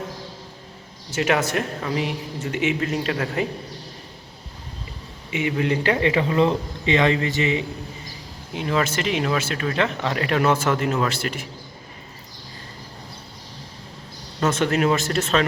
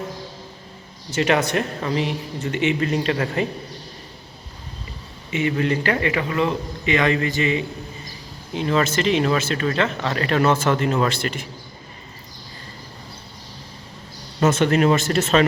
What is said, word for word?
যেটা আছে, আমি যদি এই বিল্ডিংটা দেখাই, এই বিল্ডিংটা এটা হলো এআইবি যে ইউনিভার্সিটি ইউনিভার্সিটি ওইটা, আর এটা north south university. North south university ছয়